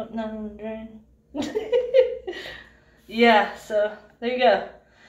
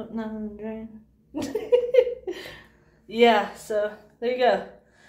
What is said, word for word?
Not drain. Yeah, so there you go.